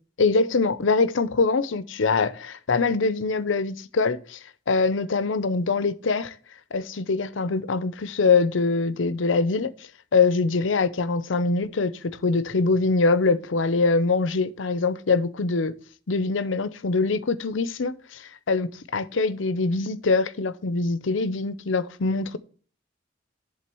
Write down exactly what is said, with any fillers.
Exactement, vers Aix-en-Provence, donc tu as euh, pas mal de vignobles viticoles, euh, notamment dans, dans les terres. Euh, si tu t'écartes un peu, un peu plus euh, de, de, de la ville, euh, je dirais à quarante-cinq minutes, euh, tu peux trouver de très beaux vignobles pour aller euh, manger. Par exemple, il y a beaucoup de, de vignobles maintenant qui font de l'écotourisme, euh, donc qui accueillent des, des visiteurs, qui leur font visiter les vignes, qui leur montrent